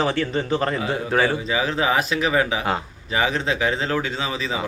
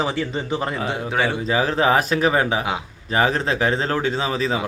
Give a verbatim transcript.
മതി. എന്ത് എന്ത് പറഞ്ഞു? എന്ത് എന്തായാലും ജാഗ്രത, ആശങ്ക വേണ്ട, ജാഗ്രത, കരുതലോട് ഇരുന്നാൽ മതി.